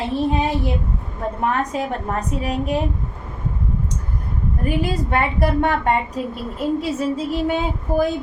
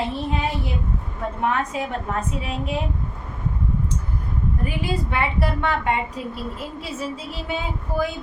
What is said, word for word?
नहीं है, ये बदमाश है, बदमाशी रहेंगे। Release bad Karma, bad thinking, इनकी ज़िंदगी में कोई